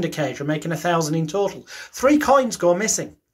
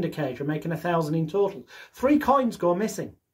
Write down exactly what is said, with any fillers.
indicator, making a thousand in total. Three coins go missing.